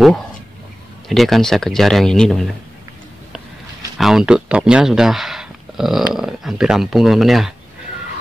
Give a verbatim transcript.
Oh, jadi akan saya kejar yang ini teman-teman. Nah, untuk topnya sudah uh, hampir rampung teman-teman ya.